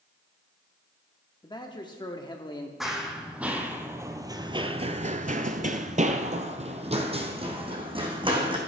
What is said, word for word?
The Badger strode heavily in.